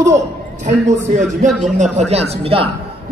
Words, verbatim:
도 잘못 세워지면 용납하지 않습니다.